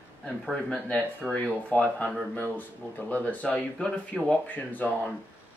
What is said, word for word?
improvement that three or five hundred mils will deliver. So you've got a few options on